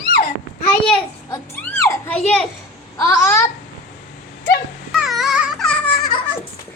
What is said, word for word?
Hayır. Hayır. Aa.